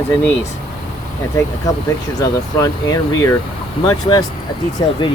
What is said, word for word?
and knees, and take a couple pictures of the front and rear, much less a detailed video.